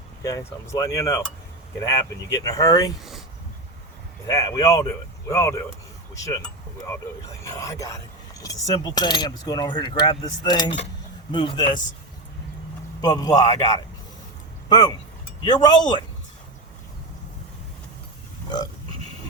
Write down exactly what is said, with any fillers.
Okay, so I'm just letting you know. It can happen. You get in a hurry. It we all do it. We all do it. We shouldn't, but we all do it. You're like, no, I got it. It's a simple thing. I'm just going over here to grab this thing, move this, blah, blah, blah. I got it. Boom. You're rolling. Uh,